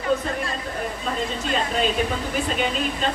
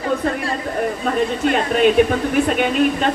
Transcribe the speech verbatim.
महाराजांची यात्रा येते, पण तुम्ही सगळ्यांनी इतका